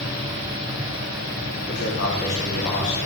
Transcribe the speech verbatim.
which are caused basically lost.